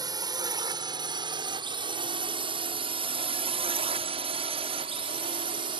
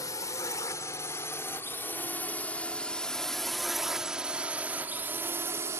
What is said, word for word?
(no speech)